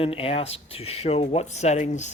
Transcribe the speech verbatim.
asked to show what settings